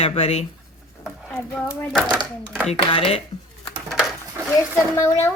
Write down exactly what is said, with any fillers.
Yeah, buddy. I've already opened it. You got it? Here's the mono.